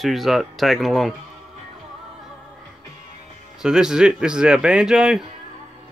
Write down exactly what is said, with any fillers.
who's uh, tagging along. So this is it. This is our banjo.